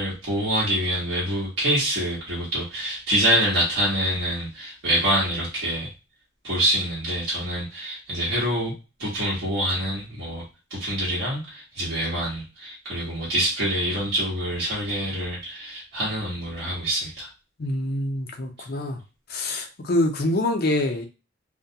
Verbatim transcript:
보호하기 위한 외부 케이스, 그리고 또 디자인을 나타내는 외관 이렇게 볼 수 있는데, 저는 이제 회로 부품을 보호하는 뭐 부품들이랑 이제 외관 그리고 뭐 디스플레이 이런 쪽을 설계를 하는 업무를 하고 있습니다. 음, 그렇구나. 그 궁금한 게